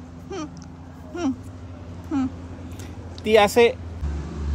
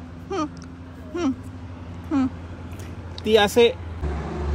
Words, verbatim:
ती असे